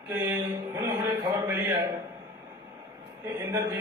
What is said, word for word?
ਕਿ ਹੁਣ ਹੁਣੇ ਖਬਰ ਮਿਲੀ ਹੈ ਕਿ ਇੰਦਰਜੀਤ